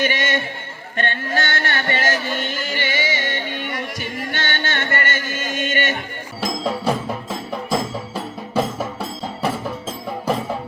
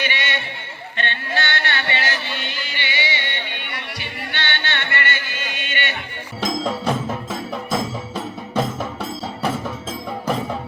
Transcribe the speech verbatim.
ರನ್ನನ ಬೆಳಗೀರೆ ನೀವು ಚಿನ್ನನ ಬೆಳಗೀರೆ